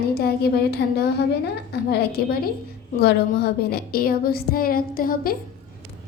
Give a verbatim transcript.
পানিটা একেবারে ঠান্ডাও হবে না, আবার একেবারে গরমও হবে না, এই অবস্থায় রাখতে হবে।